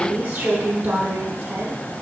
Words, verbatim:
Stroking Donovan's head.